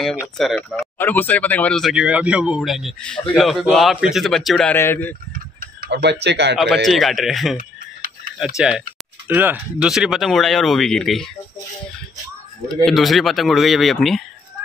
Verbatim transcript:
है अपना और बहुत सारे पतंग हमारे रखे हुए अभी हम वो उड़ाएंगे। वहाँ पीछे से बच्चे उड़ा रहे हैं और बच्चे काट रहे हैं बच्चे ही काट रहे हैं। अच्छा है, दूसरी पतंग उड़ाई और वो भी गिर गई। दूसरी पतंग उड़ गई अभी अपनी।